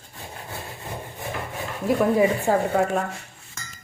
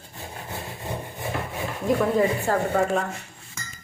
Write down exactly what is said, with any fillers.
இங்கே கொஞ்சம் எடுத்து சாப்பிட்டு பார்க்கலாம்.